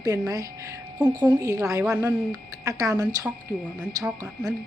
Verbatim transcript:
เป็นไหมคงคงอีกหลายวันมันอาการมันช็อกอยู่อ่ะมันช็อกอ่ะมัน